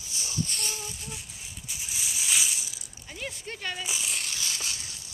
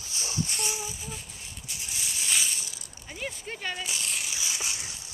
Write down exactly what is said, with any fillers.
I need a screwdriver.